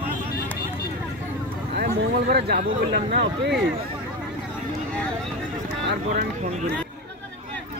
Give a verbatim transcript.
মঙ্গলবারে যাবো বললাম না অফিস, তারপর আমি ফোন করি।